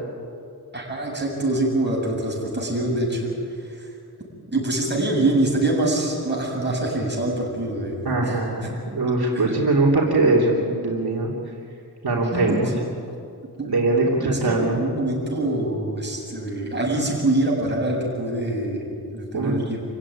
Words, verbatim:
Ajá, exacto, así como la teletransportación, de hecho. Y pues estaría bien y estaría más, más, más agilizado el partido, ¿eh? Ajá. Uf, por si en un partido de esos, Dios mío, la rompemos. Deberían de Es que en contratarlo. algún momento este, de- alguien si pudiera parar al que puede detener el Uf, tiempo.